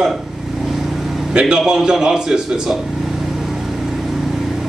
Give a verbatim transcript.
Մեկնաբանության հարց է սվեցան։